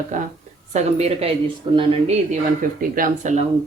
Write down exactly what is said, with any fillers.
సగం బీరకాయ తీసుకున్నానండి. ఇది వన్ ఫిఫ్టీ గ్రామ్స్ అలా ఉంటుంది.